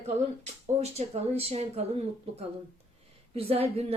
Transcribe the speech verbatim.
kalın, hoşça kalın, şen kalın, mutlu kalın. Güzel günler.